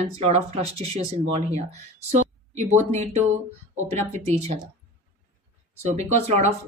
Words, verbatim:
a lot of trust issues involved here. So you both need to open up with each other. So because a lot of